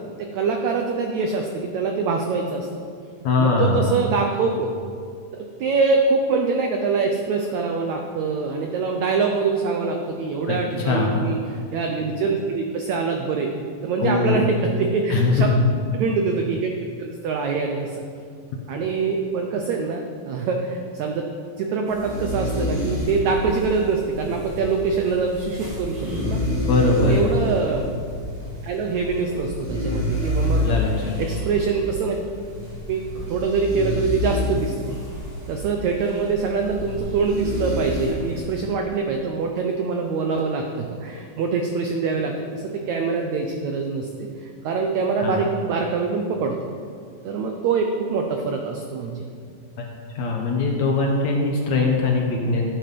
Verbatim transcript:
ते कलाकाराचं त्यात यश असतं की त्याला ते भासवायचं असतं, तो तसं दाखवतो. तर ते खूप म्हणजे नाही का त्याला एक्सप्रेस करावं लागतं आणि त्याला डायलॉग वगैरे सांगावं लागतं की एवढ्या छान या निर्जन पिढी कसे आलात बरे. तर म्हणजे आपल्याला ते हिंट देतो की हे स्थळ आहे आणि असं. आणि पण कसं आहे ना, समजा चित्रपटात कसं असतं ना की ते दाखवायची गरज नसते कारण आपण त्या लोकेशनला जाऊन शूट करू शकतो ना. बरोबर. एवढं डायलॉग हेवीनेस नसतो त्याच्यामध्ये की मग एक्सप्रेशन कसं नाही मी थोडं जरी केलं तरी ते जास्त दिसतं. तसं थिएटरमध्ये सगळ्यांना तुमचं तोंड दिसलं पाहिजे आणि एक्सप्रेशन वाटले पाहिजे. तर मोठ्याने तुम्हाला बोलावं लागतं, मोठे एक्सप्रेशन द्यावे लागते. तसं ते कॅमेऱ्यात द्यायची गरज नसते कारण कॅमेरा बारीक बारकावे पण पकडतो. तर मग तो एक खूप मोठा फरक असतो. म्हणजे अच्छा, म्हणजे दोघांचे स्ट्रेंथ आणि विकनेस